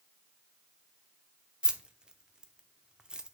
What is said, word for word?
(no speech)